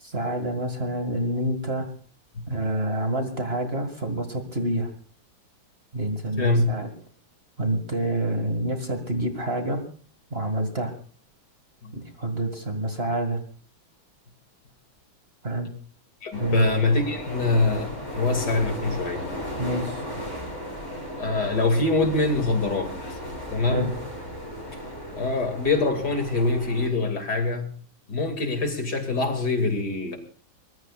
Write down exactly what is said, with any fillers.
سعادة مثلا إن أنت آه، عملت حاجة فاتبسطت بيها، دي نسميها جامد. سعادة. كنت آه، نفسك تجيب حاجة وعملتها، دي برضه تسمى سعادة. فاهم؟ طب آه، ما تيجي ن- نوسع المفهوم شوية. ماشي. آه، لو في مدمن مخدرات، تمام، حلو. آه، بيضرب حقنة هيروين في إيده ولا حاجة، ممكن يحس بشكل لحظي